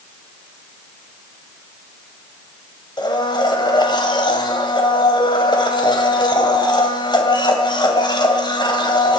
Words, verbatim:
(no speech)